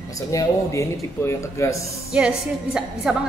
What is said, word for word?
Maksudnya, oh dia ini tipe yang tegas. Yes, yes bisa bisa banget.